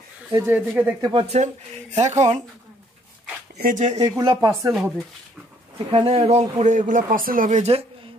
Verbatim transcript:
এই যে এদিকে দেখতে পাচ্ছেন। এখন এই যে এগুলা পার্সেল হবে, এখানে রংপুরে এগুলা পার্সেল হবে। যে